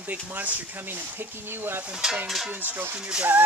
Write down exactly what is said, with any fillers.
Big monster coming and picking you up and playing with you and stroking your belly.